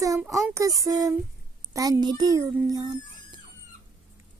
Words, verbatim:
Kasım, on Kasım. Ben ne diyorum ya?